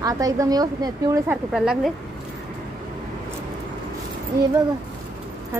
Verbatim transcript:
आता एकदम व्यवस्थित पिवळे सारखे पडायला लागले. हे बघा